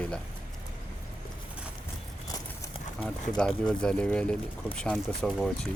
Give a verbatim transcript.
आठ ते दहा दिवस झाले वेळेली, खूप शांत स्वभावाची.